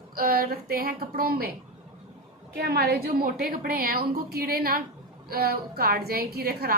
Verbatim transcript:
रखते हैं कपड़ों में कि हमारे जो मोटे कपड़े हैं उनको कीड़े ना काट जाएं, कीड़े खराब